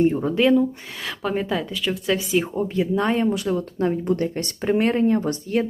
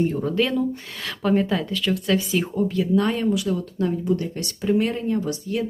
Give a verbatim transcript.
родину. Пам'ятайте, що це всіх об'єднає, можливо, тут навіть буде якесь примирення, воз'єднання.